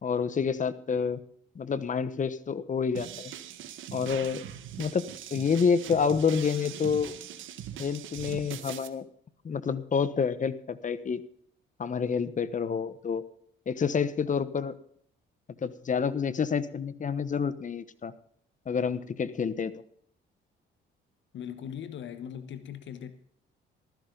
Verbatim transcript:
और उसी के साथ मतलब माइंड फ्रेश तो हो ही जाता है। और मतलब ये भी एक आउटडोर गेम है तो हेल्थ में हमारे मतलब बहुत हेल्प करता है कि हमारी हेल्थ बेटर हो। तो एक्सरसाइज के तौर पर मतलब ज़्यादा कुछ एक्सरसाइज करने की हमें ज़रूरत नहीं एक्स्ट्रा, अगर हम क्रिकेट खेलते हैं तो। बिल्कुल, ये तो है कि मतलब क्रिकेट खेलते